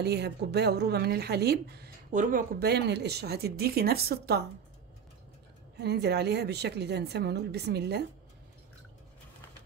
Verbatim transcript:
عليها بكوبايه وربع من الحليب وربع كوبايه من القشطه، هتديكي نفس الطعم. هننزل عليها بالشكل ده، نسمي ونقول بسم الله.